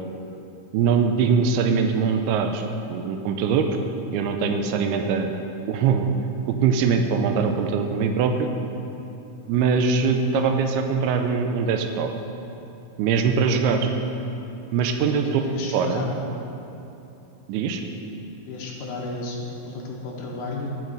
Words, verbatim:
não digo necessariamente montar um computador, porque eu não tenho necessariamente a, o, o conhecimento para montar um computador por mim próprio, mas estava a pensar em comprar um, um desktop, mesmo para jogar. Mas quando eu estou fora, diz? Devias separar isso para o trabalho